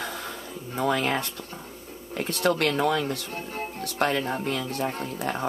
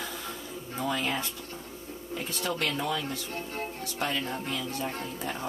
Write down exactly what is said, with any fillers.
Annoying ass. It can still be annoying despite it not being exactly that hard.